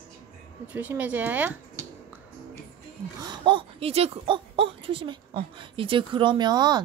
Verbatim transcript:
조심해, 재아야. 어, 이제 그, 어, 어, 조심해. 어, 이제 그러면